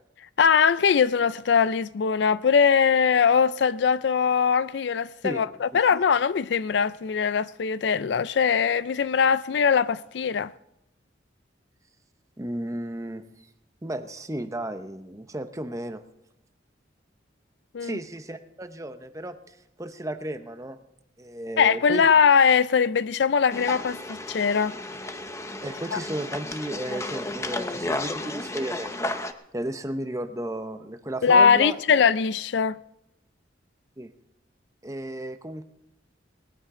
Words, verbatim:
Ah, anche io sono stata a Lisbona, pure ho assaggiato anche io la stessa Sì, cosa, sì, però sì. no, non mi sembra simile alla sfogliatella, cioè mi sembra simile alla pastiera. Mm, beh, sì, dai, cioè più o meno. Sì, Mm. sì, sì, hai ragione, però forse la crema, no? Eh, E poi, quella è- sarebbe diciamo la crema pasticcera. e poi ci sono tanti, eh, cioè, eh, ci sono due tipi di sfogliatella. E adesso non mi ricordo, quella La foglia, riccia e la liscia. sì. E comunque.